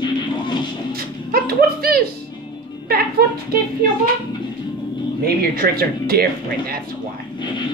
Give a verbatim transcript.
What, what's this? Back foot, skip, Maybe your tricks are different, that's why.